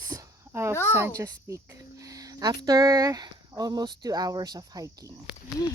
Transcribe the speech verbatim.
of no. Sanchez Peak after almost two hours of hiking.